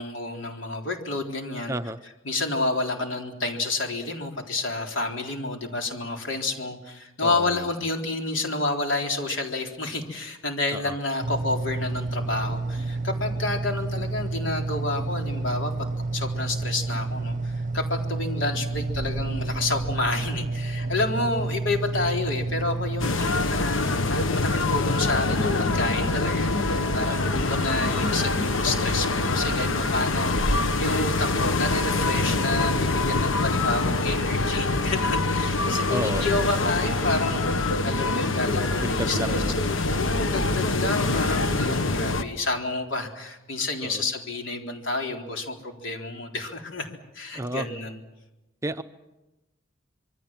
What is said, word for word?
mo ng mga workload ganyan, Uh-huh. minsan nawawalan ka ng time sa sarili mo, pati sa family mo, 'di ba, sa mga friends mo. Nawawala Oo. unti-unti minsan nawawala yung social life mo, eh, ng dahil lang Oo. nako-cover na ng trabaho. Kapagka gano'n talaga ang ginagawa ko halimbawa 'pag sobrang stress na ako 'no, kapag tuwing lunch break talagang malakas ako kumain, eh. Alam mo iba-iba tayo, eh, pero ako yung yung malaking tulong sa'kin yung pagkain talaga. Parang dun ko naiibsan yung stress ko kasi kahit papaano yung utak ko nare-refresh, nabibigyan ng panibagong energy, gano'n. Kasi kung hindi Oo. ako kakain parang alam mo yun Bigkas lang 'no? oo, dagdag lang parang grabe isama mo pa minsan yung Oo. sasabihin ng ibang tao yung boss mo problema mo, 'di ba? Oo. Gano'n. Kaya